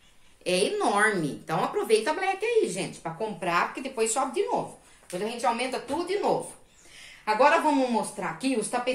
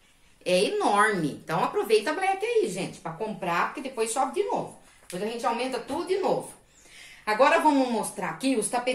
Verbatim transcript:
É enorme. Então, aproveita a Black aí, gente, pra comprar, porque depois sobe de novo. Depois a gente aumenta tudo de novo. Agora, vamos mostrar aqui os tapetinhos.